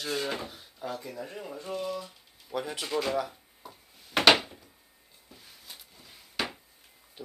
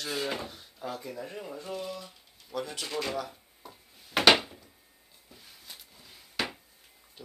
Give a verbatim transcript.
是呃给男生用来说完全足够的吧。